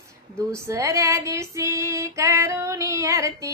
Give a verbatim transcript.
दुसऱ्या दिवशी करुणी आरती